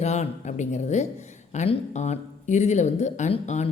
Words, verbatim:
Don அப்படிங்கிறது an on, இறுதியில் வந்து அன் ஆன்